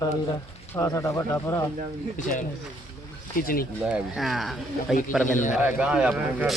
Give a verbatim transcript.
ਆ ਸਾਡਾ ਵੱਡਾ ਭਰਾ ਖਿਚਣੀ ਲੈ ਹਾਂ ਭਾਈ ਪਰਵਿੰਦਰ